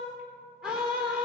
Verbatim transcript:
(no speech)